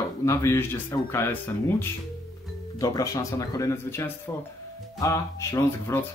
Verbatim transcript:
Na wyjeździe z E U K S em Łódź. Dobra szansa na kolejne zwycięstwo. A Śląsk Wrocław